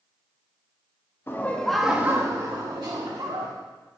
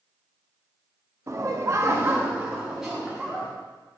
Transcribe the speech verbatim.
(no speech)